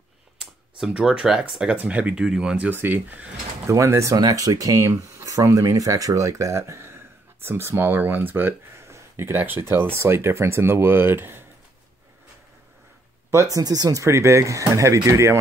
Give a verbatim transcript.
some drawer tracks. I got some heavy duty ones. You'll see the one, this one actually came from the manufacturer like that. Some smaller ones, but you could actually tell the slight difference in the wood. But since this one's pretty big and heavy duty, I want